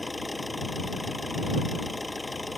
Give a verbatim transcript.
(no speech)